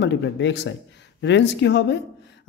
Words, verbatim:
multiplied by x I range কি হবে